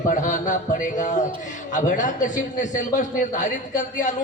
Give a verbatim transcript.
पढ़ाना पड़ेगा। अब हिरण्यकशिप ने सिलेबस निर्धारित कर दिया।